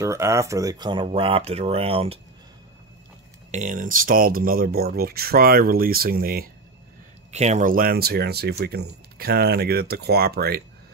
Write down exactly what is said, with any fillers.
or after they kind of wrapped it around and installed the motherboard. We'll try releasing the camera lens here and see if we can kind of get it to cooperate.